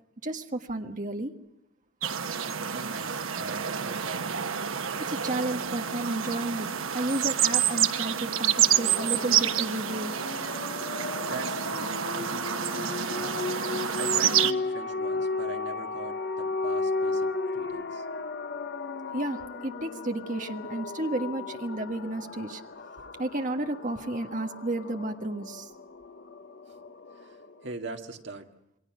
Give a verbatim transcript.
Just for fun, really. It's a challenge, but I'm enjoying it. I use an app and try to participate a little bit every day. That's interesting. I tried learning French once, but I never got the past basic greetings. Yeah, it takes dedication. I'm still very much in the beginner stage. I can order a coffee and ask where the bathroom is. Hey, that's the start.